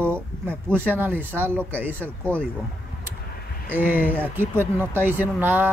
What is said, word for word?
Me puse a analizar lo que dice el código. Eh, aquí pues no está diciendo nada